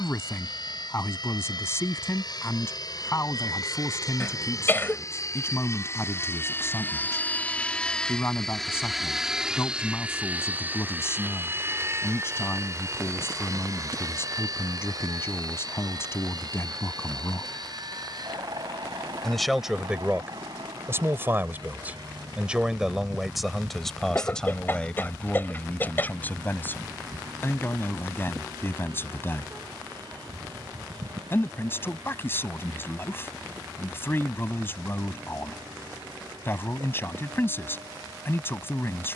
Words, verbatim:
everything, how his brothers had deceived him, and how they had forced him to keep silence. Each moment added to his excitement. He ran about the sapling, gulped mouthfuls of the bloody snow, and each time he paused for a moment with his open, dripping jaws held toward the dead buck on the rock. In the shelter of a big rock, a small fire was built, and during their long waits the hunters passed the time away by broiling and eating chunks of venison, and going over again the events of the day. Then the prince took back his sword and his loaf, and the three brothers rode on. Peveril enchanted princes, and he took the rings